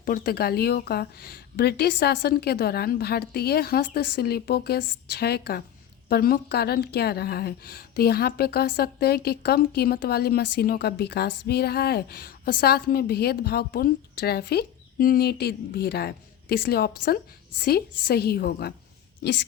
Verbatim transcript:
पुर्तगालियों का ब्रिटिश शासन के दौरान भारतीय हस्तशिल्पों के क्षय का प्रमुख कारण क्या रहा है? तो यहाँ पे कह सकते हैं कि कम कीमत वाली मशीनों का विकास भी रहा है और साथ में भेदभावपूर्ण ट्रैफिक नीति भी रहा है। तो इसलिए ऑप्शन सी सही होगा। इस